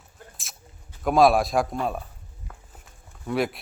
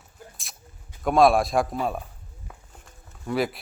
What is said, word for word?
ਕਮਾਲਾ ਸ਼ਾ ਕਮਾਲਾ ਵੇਖ